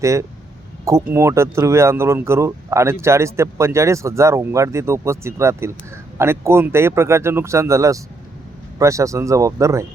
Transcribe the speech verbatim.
ते खूप मोठं तीव्र आंदोलन करू आणि चाळीस ते पंचेचाळीस हजार होमगार्ड तिथे उपस्थित राहतील आणि कोणत्याही प्रकारचं नुकसान झाल्यास प्रशासन जबाबदार राहील.